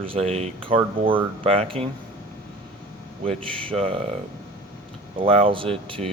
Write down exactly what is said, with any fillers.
There's a cardboard backing which uh, allows it to